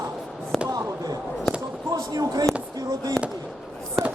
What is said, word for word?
Злагоди, щоб кожній українській родині все